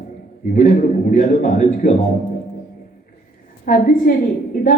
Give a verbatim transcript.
ഇവിടെ ഇവിടെ കൂടിയാലോ എന്ന് ആലോചിക്കുമോ? അത് ശരി. ഇതാ